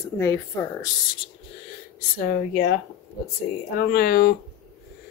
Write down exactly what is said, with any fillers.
May first. So yeah, let's see. I don't know.